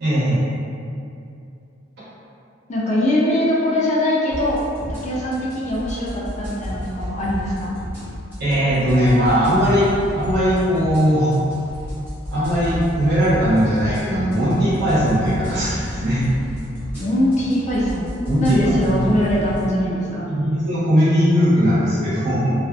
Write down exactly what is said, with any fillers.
ええ、なんか有名どころじゃないけど、竹谷さん的に面白かったみたいなのとかはあるんですか？えーとね、まあ、あんまり、あんまりこう、あんまり褒められたもんじゃないけど、あの、モンティパイソンの映画が好きですね。モンティーパイソン。モンティパイなんでそれは褒められたもんじゃないんですか？イギリスのコメディグループなんですけど、